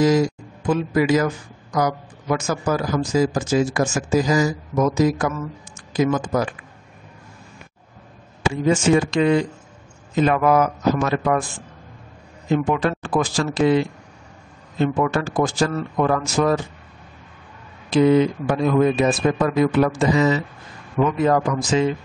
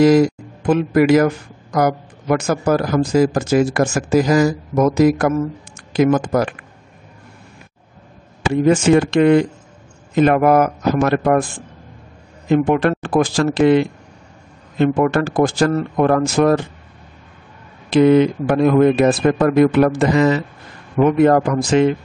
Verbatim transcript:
ये full PDF आप WhatsApp पर हमसे परचेज कर सकते हैं बहुत ही कम कीमत पर। प्रीवियस ईयर के अलावा हमारे पास इम्पोर्टेंट क्वेश्चन के इम्पोर्टेंट क्वेश्चन और आंसर के बने हुए गैस पेपर भी उपलब्ध हैं, वो भी आप हमसे